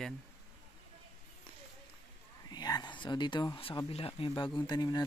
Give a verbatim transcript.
Ayan. So dito sa kabila may bagong tanim na